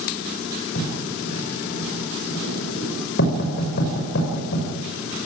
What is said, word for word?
(no speech)